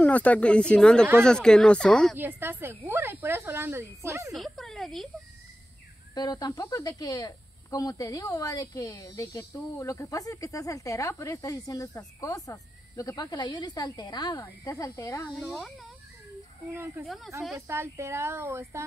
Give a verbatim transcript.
No está insinuando cosas que no son. Y está segura y por eso la ando diciendo. Pues sí, pero le digo. Pero tampoco es de que, como te digo, va de que, de que tú, lo que pasa es que estás alterada, pero estás diciendo estas cosas. Lo que pasa es que la Yuri está alterada. ¿Estás alterada? No, no. no. no que, yo no sé. Aunque está alterado o está...